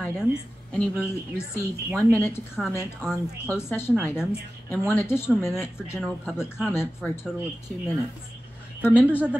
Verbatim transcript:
items, and you will receive one minute to comment on closed session items and one additional minute for general public comment for a total of two minutes. For members of the